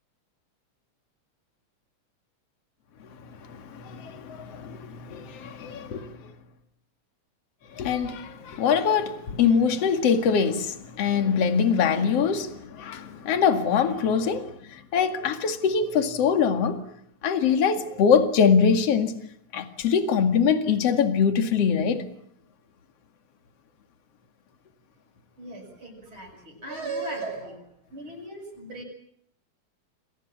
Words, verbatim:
And what about emotional takeaways and blending values and a warm closing? Like, after speaking for so long, I realized both generations actually complement each other beautifully, right? Yes, exactly. I do agree. Millennials bring